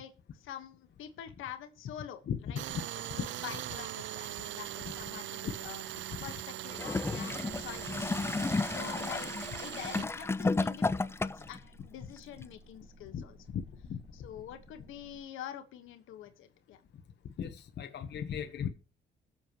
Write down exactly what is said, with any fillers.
Like some people travel solo, right? Bike rides, and that is some multiple uh, perspectives and choices. Like it enhances independence and decision making skills also. So, what could be your opinion towards it? Yeah. Yes, I completely agree.